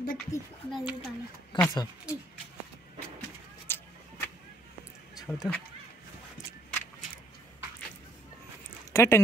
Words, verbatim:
कहाँ छ छ त काट